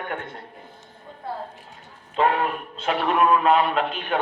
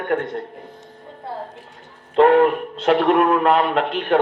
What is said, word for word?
કરી શકે. તો સદગુરુનું નામ નક્કી કરો.